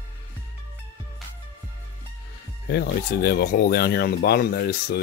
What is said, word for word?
Okay, obviously they have a hole down here on the bottom. That is so